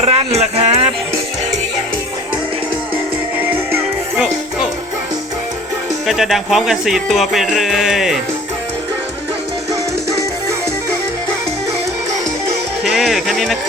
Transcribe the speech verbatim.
รั่นเหรอครับโอ้โอ้ก็จะดังพร้อมกันสี่ตัวไปเลยโอเคแค่นี้นะครับ